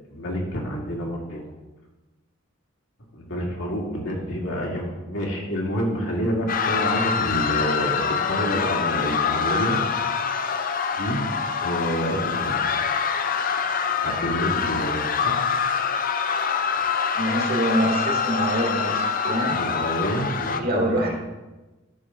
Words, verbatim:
الملك كان عندنا مرتين، الملك فاروق والناس دي بقى ايام ماشي. المهم خلينا بقى نتكلم عن القصه اللي عملها الناس اللي مؤسسة المعارض دي أول واحدة.